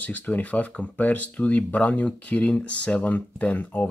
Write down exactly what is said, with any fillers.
six twenty-five compares to the brand new Kirin seven ten oven.